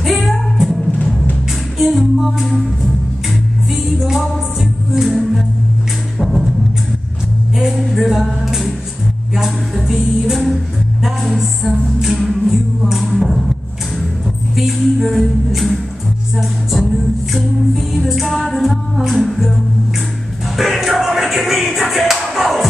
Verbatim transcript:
Here in the morning, seagulls through the night. Everybody's got the fever, that is something you all know. Fever isn't such a new thing, fever started long ago. Been double making me to get